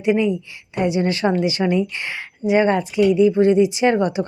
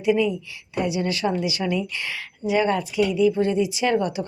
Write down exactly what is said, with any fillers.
নেই, তাই জন্য সন্দেশও নেই। যাই হোক, আজকে এই দিয়েই পুজো দিচ্ছে। আর গত